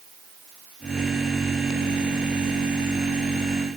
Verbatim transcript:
(no speech)